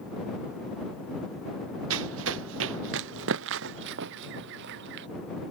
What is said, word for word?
(no speech)